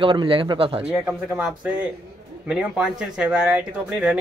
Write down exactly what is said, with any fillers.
Cover मिल जाएंगे अपने पास। ये कम से कम आपसे मिनिमम पाँच छः छः वैरायटी तो अपनी रनिंग